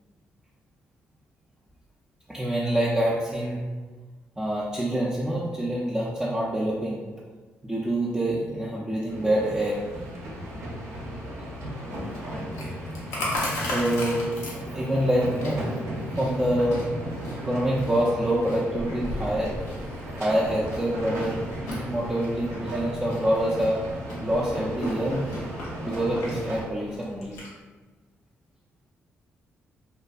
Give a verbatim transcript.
Even like I have seen uh, children, you know, children lungs are not developing due to the you know, breathing bad air. So even like you know, from the economic cost, low productivity, high higher healthcare burden, mortality, millions of dollars are lost every year because of this air pollution only.